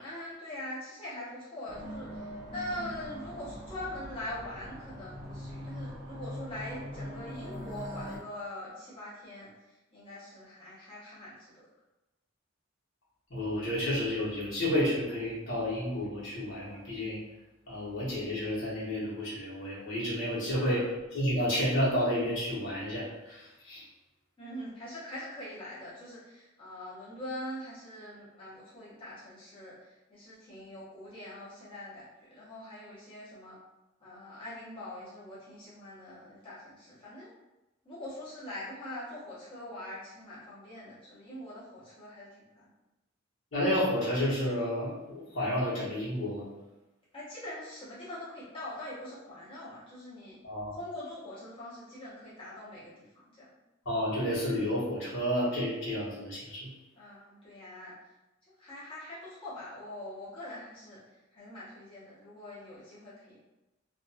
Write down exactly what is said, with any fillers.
啊，对呀，其实也还不错。就是那如果是专门来玩，可能不至于，但是如果说来整个英国玩个七八天，应该是还还还蛮值得的。我我觉得确实有有机会去可以到英国去玩一玩，毕竟呃我姐姐就是在那边留过学，我也我一直没有机会申请到签证到那边去玩一下。嗯，还是还是可以来的，就是呃，伦敦还是蛮不错的一个大城市，也是挺有古典然后现代的感觉，然后还有一些什么呃，爱丁堡也是我挺喜欢的一个大城市。反正如果说是来的话，坐火车玩儿其实蛮方便的，就是英国的火车还是挺快的。那那个火车就是环绕着整个英国嘛？哎，基本上是什么地方都可以到，倒也不是环绕啊，就是你通哦过坐火车的方式，基本可以达到每个地方这样。哦，就类似旅游火车这这样子的形式。嗯，对呀，就还还还不错吧，我我个人还是还是蛮推荐的，如果有机会可以。